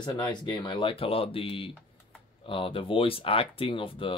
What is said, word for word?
It's a nice game. I like a lot the uh, the voice acting of the